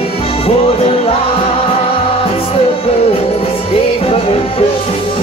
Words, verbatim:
Voor de laatste bus even een kus.